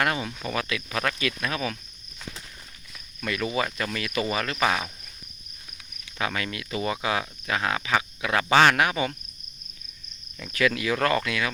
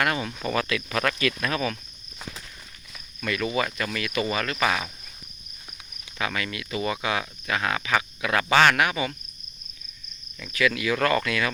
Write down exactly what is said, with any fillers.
นะผมเพราะว่าติดภารกิจนะครับผมไม่รู้ว่าจะมีตัวหรือเปล่าถ้าไม่มีตัวก็จะหาผักกลับบ้านนะครับผมอย่างเช่นอีรอกนี่นะ